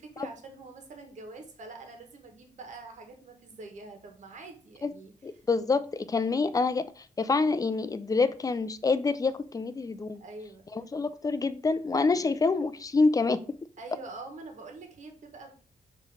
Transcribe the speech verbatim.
فكرة عشان هو مثلا جواز، فلا انا لازم اجيب بقى حاجات ما فيش زيها. طب ما عادي يعني. تحسي بالظبط كان مي انا جا... يا فعلا يعني الدولاب كان مش قادر ياخد كميه الهدوم. ايوه يعني ما شاء الله كتير جدا وانا شايفاهم وحشين كمان. ايوه اه، ما انا بقول لك هي بتبقى